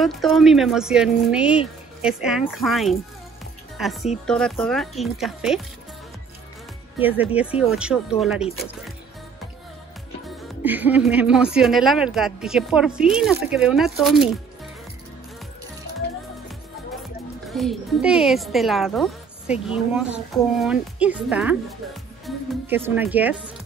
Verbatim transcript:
Tommy, me emocioné. Es Anne Klein. Así toda, toda en café. Y es de dieciocho dolaritos. Me emocioné, la verdad. Dije, por fin, hasta que veo una Tommy. De este lado, seguimos con esta, que es una Guess.